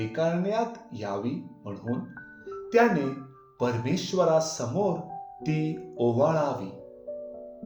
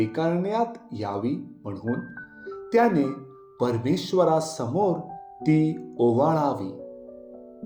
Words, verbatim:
स्वीकारण्यात यावी म्हणून त्याने परमेश्वरासमोर ती ओवाळावी.